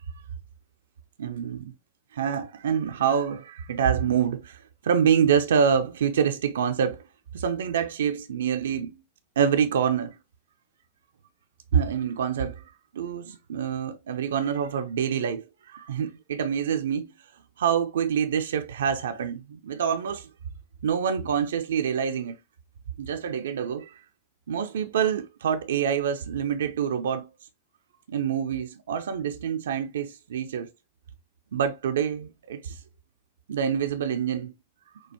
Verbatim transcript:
and, ha- and how it has moved from being just a futuristic concept to something that shapes nearly every corner uh, I mean concept to uh, every corner of our daily life. And it amazes me how quickly this shift has happened with almost no one consciously realizing it. Just a decade ago, most people thought A I was limited to robots in movies or some distant scientist research. But today, it's the invisible engine